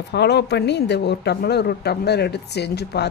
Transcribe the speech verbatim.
follow பண்ணி இந்த ஒரு டம்ளர் ஒரு டம்ளர் எடுத்து செஞ்சு பார்த்து